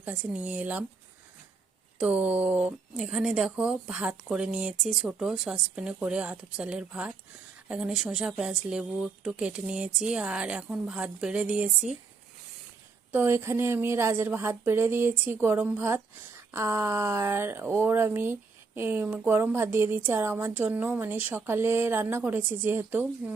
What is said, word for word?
কাছে নিয়ে এলাম। তো এখানে দেখো ভাত করে নিয়েছি, ছোট সসপ্যানে করে আতপ চালের ভাত। এখানে শসা পেঁয়াজ লেবু একটু কেটে নিয়েছি, আর এখন ভাত বেড়ে দিয়েছি। তো এখানে আমি রাজের ভাত বেড়ে দিয়েছি, গরম ভাত, আর ওর আমি গরম ভাত দিয়ে দিচ্ছি। আর আমার জন্য মানে সকালে রান্না করেছি যেহেতু